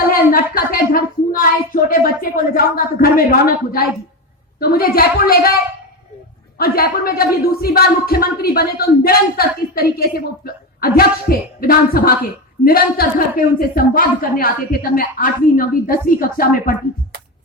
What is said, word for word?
है, नटखट है, घर सूना है, छोटे बच्चे को ले जाऊंगा तो घर में रौनक हो जाएगी। तो मुझे जयपुर ले गए और जयपुर में जब ये दूसरी बार मुख्यमंत्री बने तो निरंतर किस तरीके से वो अध्यक्ष थे विधानसभा के, निरंतर घर पे उनसे संवाद करने आते थे। तब मैं आठवीं नौवीं दसवीं कक्षा में पढ़ती थी।